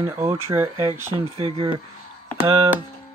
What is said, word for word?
An Ultra action figure of